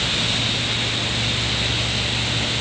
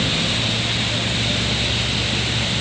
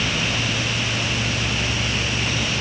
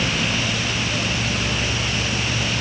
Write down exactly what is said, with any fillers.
(no speech)